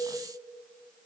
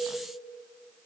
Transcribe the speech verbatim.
(no speech)